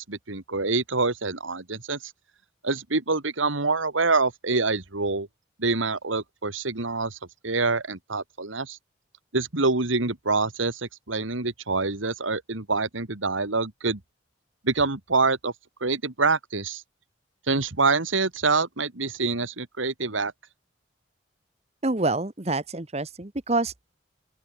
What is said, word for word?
between creators and audiences. As people become more aware of A I's role, they might look for signals of care and thoughtfulness. Disclosing the process, explaining the choices, or inviting the dialogue could become part of creative practice. Transparency itself might be seen as a creative act. Oh, well, that's interesting because